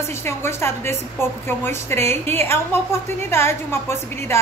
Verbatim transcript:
vocês tenham gostado desse pouco que eu mostrei. E é uma oportunidade, uma possibilidade